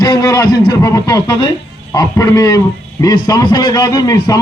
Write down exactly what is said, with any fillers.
రాసించిన ప్రభుత్వం వస్తుంది. అప్పుడు మీ మీ సమస్యలే కాదు మీ